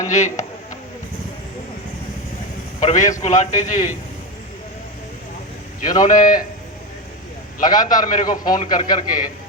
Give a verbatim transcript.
जी प्रवेश गुलाटी जी जिन्होंने लगातार मेरे को फोन कर करके